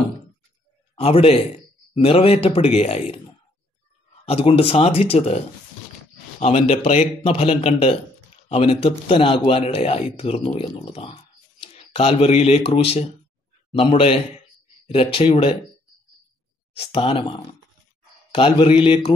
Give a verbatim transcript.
അവിടെ നിറവേറ്റപ്പെടുകയായിരുന്നു. അതുകൊണ്ട് സാധിച്ചത് അവൻ്റെ പ്രയത്നഫലം കണ്ട് അവന് തൃപ്തനാകുവാനിടയായി തീർന്നു എന്നുള്ളതാണ്. കാൽവറിയിലെ ക്രൂശ് നമ്മുടെ രക്ഷയുടെ സ്ഥാനമാണ്. കാൽവറിയിലെ ക്രൂശ്